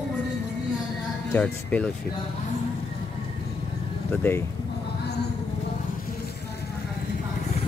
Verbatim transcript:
Church Fellowship today.